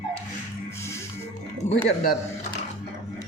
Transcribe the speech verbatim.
mới nhận đặt